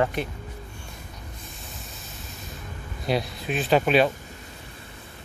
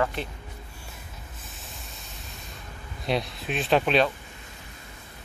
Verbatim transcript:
Oke, sudah puliau.